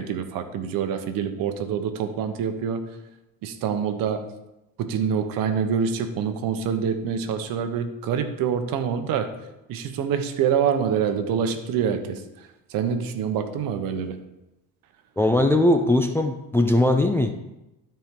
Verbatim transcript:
gibi farklı bir coğrafya gelip Orta Doğu'da toplantı yapıyor. İstanbul'da Putin'le Ukrayna görüşecek, onu konsolide etmeye çalışıyorlar. Böyle garip bir ortam oldu da işin sonunda hiçbir yere varmadı herhalde. Dolaşıp duruyor herkes. Sen ne düşünüyorsun? Baktın mı haberlere? Normalde bu buluşma bu cuma değil mi?